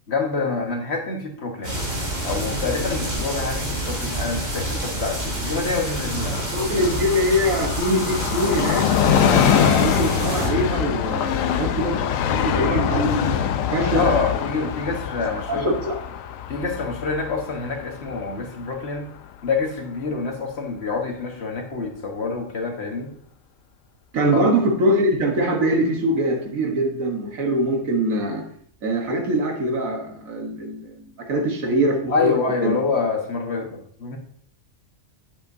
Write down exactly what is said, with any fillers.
جنب منهاتن في بروكلين او تقريبا جوه منهاتن في بروكلين. انا مش فاكر بس لا دي مدينه مش بروكلين دي اللي هي في في جسر مشهور في جسر مشهور هناك اصلا، هناك اسمه جسر بروكلين. ده جسر كبير والناس اصلا بيقعدوا يتمشوا هناك ويتصوروا وكده، فاهمني؟ كان برضه في بروكلين كان في حد قال لي في سوق كبير جدا حلو، ممكن آه، حاجات للاكل بقى، ال- ال- الاكلات الشهيره في ايوه مصر ايوه اللي وكده. هو سمارت.